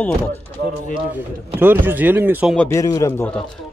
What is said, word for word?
төрт жүз elүү ming so'mga berib berem de odat.